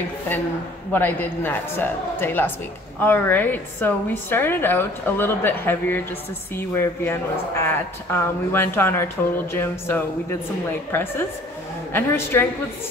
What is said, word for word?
than what I did in that uh, day last week. All right, so we started out a little bit heavier just to see where Vienne was at. Um, we went on our total gym, so we did some leg presses, and her strength was